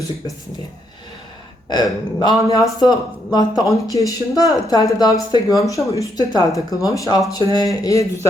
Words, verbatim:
gözükmesin diye. Yani hasta hatta on iki yaşında tel tedavisi de görmüş ama üstte tel takılmamış. Alt çeneye düzel